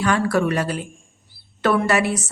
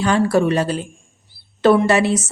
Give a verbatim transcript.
ध्यान करू लागले. तोंडाने